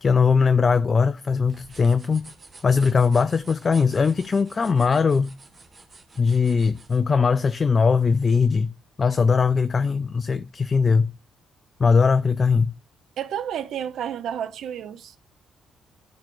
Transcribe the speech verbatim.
que eu não vou me lembrar agora, faz muito tempo, mas eu brincava bastante com os carrinhos. Eu lembro que tinha um Camaro de um Camaro setenta e nove verde. Nossa, eu adorava aquele carrinho, não sei que fim deu, mas eu adorava aquele carrinho. Eu também tenho um carrinho da Hot Wheels.